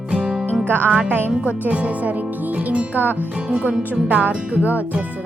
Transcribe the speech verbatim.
ఇంకా ఆ టైంకి వచ్చేసేసరికి ఇంకా ఇంకొంచెం డార్క్గా వచ్చేస్తుంది